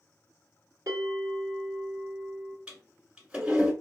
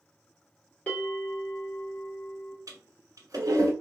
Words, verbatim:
(no speech)